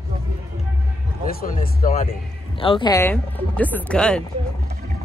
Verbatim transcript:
This one is starting. Okay, this is good.